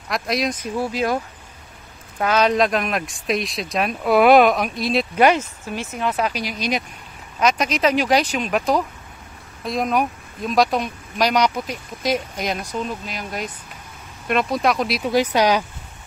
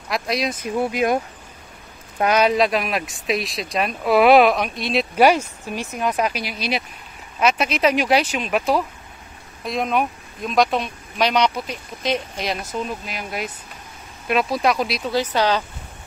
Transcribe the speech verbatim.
At ayun si Hubi, oh. Talagang nagstay siya dyan. Oh, ang init guys. Sumisingaw sa akin yung init. At nakita nyo guys yung bato. Ayun, oh. Yung batong may mga puti-puti. Ayan, nasunog na yan guys. Pero punta ako dito guys sa